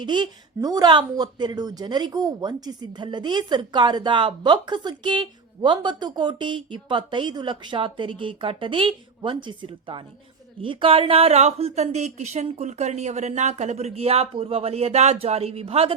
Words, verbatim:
ನೀಡಿ ನೂರ ಮೂವತ್ತೆರಡು ಜನರಿಗೂ ವಂಚಿಸಿದ್ದಲ್ಲದೆ ಸರ್ಕಾರದ ಬೊಕ್ಕಸಕ್ಕೆ ಒಂಬತ್ತು ಕೋಟಿ ಇಪ್ಪತ್ತೈದು ಲಕ್ಷ ತೆರಿಗೆ ಕಟ್ಟದೆ ವಂಚಿಸಿರುತ್ತಾನೆ. ಈ ಕಾರಣ ರಾಹುಲ್ ತಂದೆ ಕಿಶನ್ ಕುಲಕರ್ಣಿ ಅವರನ್ನ ಕಲಬುರಗಿಯ ಪೂರ್ವ ವಲಯದ ಜಾರಿ ವಿಭಾಗದ